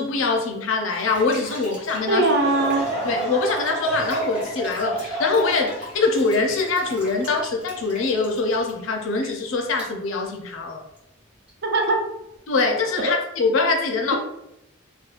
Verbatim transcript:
不邀请他来呀、啊，我只是我不想跟他说话，对，我不想跟他说话，然后我自己来了，然后我也那个主人是人家主人当时，但主人也有说邀请他，主人只是说下次不邀请他了，对，但是他自己我不知道他自己在闹。